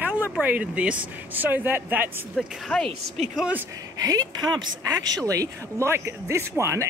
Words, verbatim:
calibrated this so that that's the case, because heat pumps actually like this one,